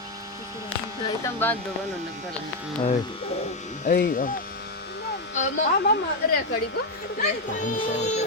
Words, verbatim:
Kita બાંધો બનો ને પેલા એ એ આ મમ્મા અરે ઘડી કો